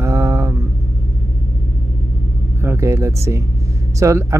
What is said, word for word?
Um, okay, let's see. So I'm